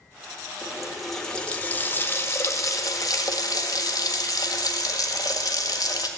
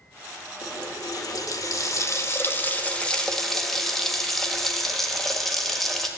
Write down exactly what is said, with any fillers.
(no speech)